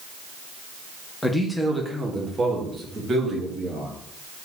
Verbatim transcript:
A detailed account then follows of the building of the Ark.